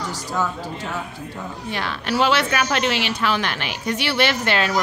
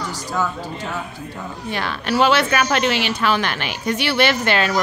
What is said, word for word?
Just talked and talked and talked. Yeah. And what was Grandpa doing in town that night? Because you lived there and were